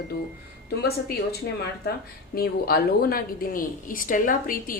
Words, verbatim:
ತುಂಬಾ ಸತಿ ಯೋಚನೆ ಮಾಡ್ತಾ ನೀವು ಅಲೋನ್ ಆಗಿದ್ದೀನಿ, ಇಷ್ಟೆಲ್ಲ ಪ್ರೀತಿ